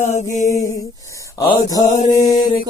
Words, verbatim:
আধারের